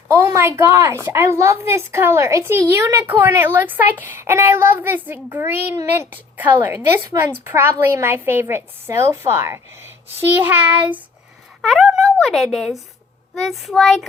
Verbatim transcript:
Oh my gosh, I love this color. It's a unicorn, it looks like, and I love this green mint color. This one's probably my favorite so far. She has, I don't know what it is. It's like